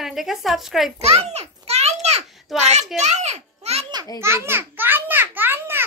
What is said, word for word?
চ্যানেলটাকে সাবস্ক্রাইব করো। তো আজকে